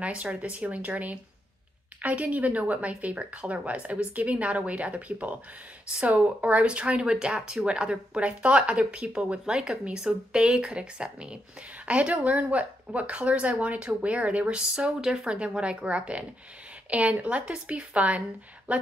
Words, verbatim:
When I started this healing journey, I didn't even know what my favorite color was. I was giving that away to other people. So, or I was trying to adapt to what other, what I thought other people would like of me so they could accept me. I had to learn what, what colors I wanted to wear. They were so different than what I grew up in. And let this be fun. Let